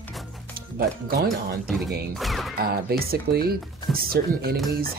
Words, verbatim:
But going on through the game, uh, basically, certain enemies